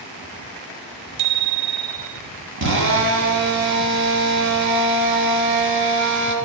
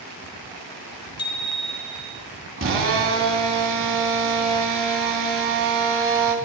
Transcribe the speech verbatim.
(no speech)